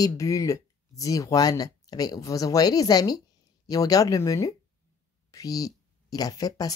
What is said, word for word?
bulles, dit Juan. Avec, vous voyez les amis, il regarde le menu, puis il a fait passer